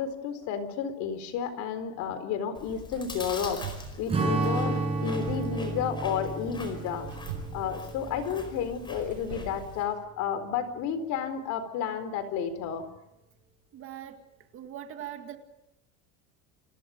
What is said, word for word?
To Central Asia and uh, you know Eastern Europe with either easy visa or e visa. Uh, so I don't think uh, it will be that tough, uh, but we can uh, plan that later. But what about the